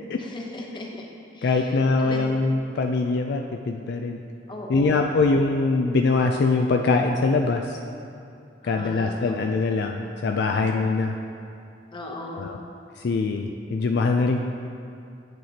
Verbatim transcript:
Kahit na walang pamilya pa tipid pa rin. Yun nga po Oo. yung binawasan yung pagkain sa labas, Ah, kadalasan ano na lang, sa bahay muna. Oo. Oo, kasi medyo mahal na rin.